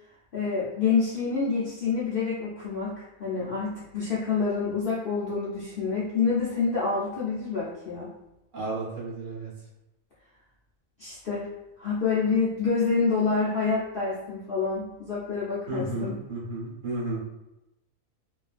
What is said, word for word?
Eee, gençliğinin geçtiğini bilerek okumak, hani artık bu şakaların uzak olduğunu düşünmek yine de seni de ağlatabilir belki ya. Ağlatabilir, evet. İşte ha böyle bir gözlerin dolar, hayat dersin falan, uzaklara Hı hı, bakarsın. hı hı, hı hı.